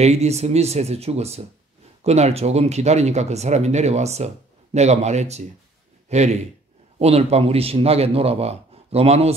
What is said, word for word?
에이디 스미스에서 죽었어. 그날 조금 기다리니까 그 사람이 내려왔어. 내가 말했지. 해리, 오늘 밤 우리 신나게 놀아봐. 로마노